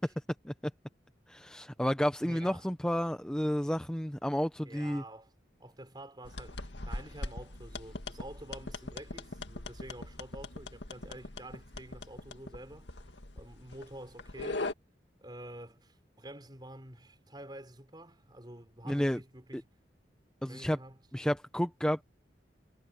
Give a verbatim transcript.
Aber gab es irgendwie noch Ja, so ein paar äh, Sachen am Auto, die. ja, auf, auf der Fahrt war es halt, nein, nicht am Auto so. Das Auto war ein bisschen dreckig, deswegen auch Schrottauto. Ich habe ganz ehrlich gar nichts gegen das Auto so selber. Ähm, Motor ist okay. Äh, Bremsen waren teilweise super, also Nee, habe ich nee. nicht wirklich Also ich Mängel habe gehabt. ich hab geguckt gehabt,